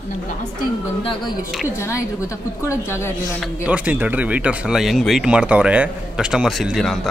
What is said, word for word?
ನಾನು last time ಬಂದಾಗ ಎಷ್ಟು ಜನ ಇದ್ರು ಗೊತ್ತಾ, ಕುತ್ಕೊಳ್ಳೋಕೆ ಜಾಗ ಇರಲಿಲ್ಲ ನನಗೆ. ತೋರಿಸ್ತೀನಿ ತಡ್ರಿ ವೆಯ್ಟರ್ಸ್ ಎಲ್ಲ ಹೆಂಗೆ ವೆಯ್ಟ್ ಮಾಡ್ತಾವ್ರೆ ಕಸ್ಟಮರ್ಸ್ ಇಲ್ದಿರಾ ಅಂತ.